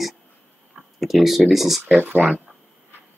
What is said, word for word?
Okay, so this is F one.